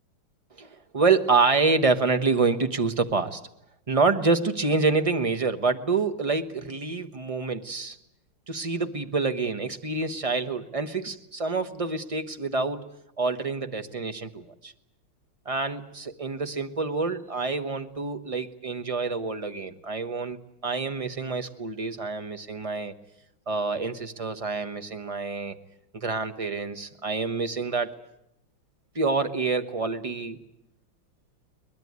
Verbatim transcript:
Well, I definitely going to choose the past. Not just to change anything major, but to like relieve moments, to see the people again, experience childhood, and fix some of the mistakes without altering the destination too much. And s- in the simple world, I want to like enjoy the world again. I want. I am missing my school days. I am missing my uh, ancestors. I am missing my grandparents. I am missing that pure air quality